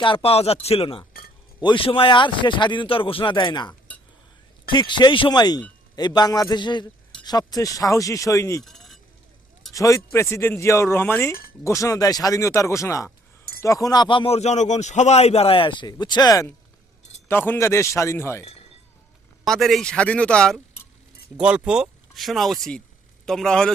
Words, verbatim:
আর পাওয়া যাচ্ছিল না। ওই সময় আর সে স্বাধীনতার ঘোষণা দেয় না। ঠিক সেই সময়ই এই বাংলাদেশের সবচেয়ে সাহসী সৈনিক শহীদ প্রেসিডেন্ট জিয়াউর রহমানই ঘোষণা দেয় স্বাধীনতার ঘোষণা। তখন আপামর জনগণ সবাই বেড়ায় আসে, বুঝছেন, তখনকার দেশ স্বাধীন হয়। আমাদের এই স্বাধীনতার গল্প শোনা উচিত। তোমরা হলো